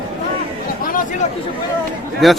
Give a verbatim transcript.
দেওয়া